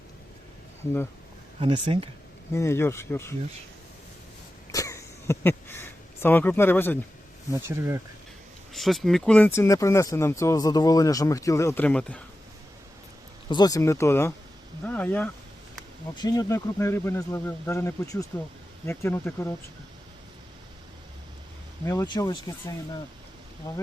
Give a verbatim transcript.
Да. А не синька? Не-не, ёрш, ёрш. Ёрш. Сама крупна риба сьогодні? На черв'як. Щось мікулинці не принесли нам цього задоволення, що ми хотіли отримати. Зовсім не то, так? Да? Так, да, я взагалі ні одної крупної риби не зловив, навіть не почувствував, як тягнути коробчика. Мелочовочки цієї на ловив.